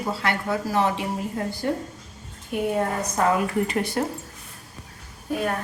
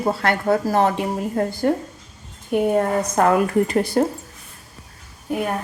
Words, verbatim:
গোসাঁই ঘৰত ন দিম বুলি ভাবিছোঁ। সেয়া চাউল ধুই থৈছোঁ। এয়া